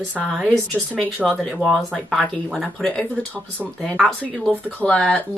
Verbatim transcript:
size just to make sure that it was like baggy when I put it over the top of something. Absolutely love the colour.